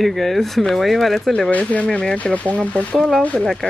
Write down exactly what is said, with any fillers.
You guys, me voy a llevar esto y le voy a decir a mi amiga que lo pongan por todos lados de la casa.